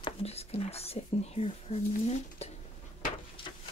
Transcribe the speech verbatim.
I'm just gonna sit in here for a minute.